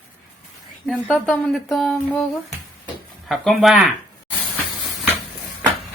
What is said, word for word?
ಎಂತ ತಗೊಂಬಂದಿತ್ತು ಹೋಗು ಹಾಕೊಂಬಾ